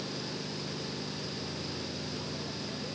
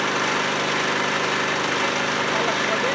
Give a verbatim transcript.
Alas ba din?